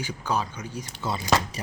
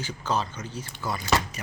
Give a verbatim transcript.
ยี่สิบก้อนเขาเรียกยี่สิบก้อนแล้วกัน